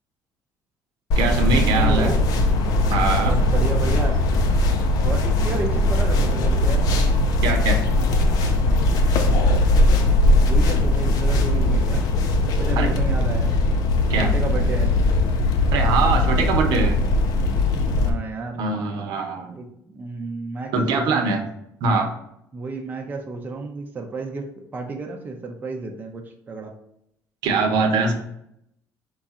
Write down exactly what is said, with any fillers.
क्या समझे क्या हाल है? हाँ बढ़िया बढ़िया। क्या क्या अरे क्या छोटे का बर्थडे है? अरे हाँ छोटे का बर्थडे है। हाँ यार। हाँ तो, हम्म, मैं तो क्या क्या सोच रहा प्लान है? हूँ। हाँ वही मैं क्या सोच रहा हूँ कि सरप्राइज गिफ्ट पार्टी करें, उसे सरप्राइज देते हैं कुछ तगड़ा। क्या बात है।